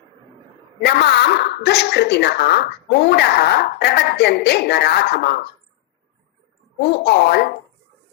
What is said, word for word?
நமாம் துஷ்கிருதினஹ மூடஹ பிரபத்யந்தே நராதமா. Who all